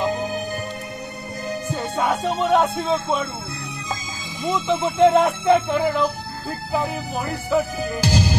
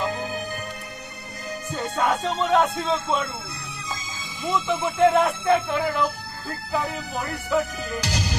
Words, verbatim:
से साहस मोर आसवे कुआड़ू मु तो गोटे रास्ता कर भिकारी मनीषटी